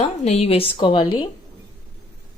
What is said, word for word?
నెయ్యి వేసుకోవాలి.